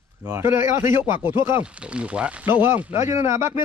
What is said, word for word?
Rồi. Cho nên em thấy hiệu quả của thuốc không? Đậu nhiều quá. Đậu không? Đấy, cho nên là bác biết